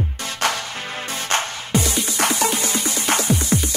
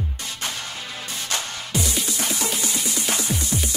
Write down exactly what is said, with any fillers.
(no speech)